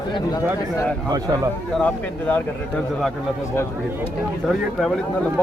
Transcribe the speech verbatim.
माशाल्लाह सर, आपका इंतजार कर रहे थे। इंतजार करना था, बहुत शुक्रिया सर। ये ट्रैवल इतना लंबा